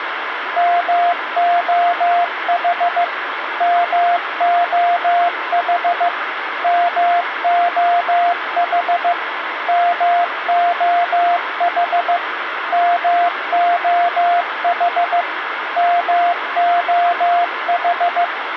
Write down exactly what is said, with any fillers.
(no speech)